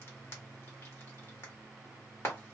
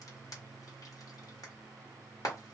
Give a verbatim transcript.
(no speech)